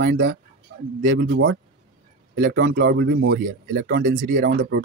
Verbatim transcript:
find the there will be what electron cloud will be more here. Electron density around the proton